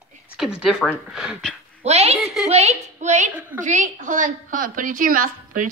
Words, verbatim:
This kid's different. Wait, wait, wait. Drink. Hold on, hold on. Put it to your mouth. Put it